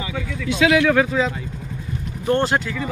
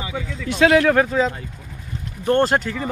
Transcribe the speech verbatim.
इससे ले लियो फिर तो यार, दो से ठीक नहीं।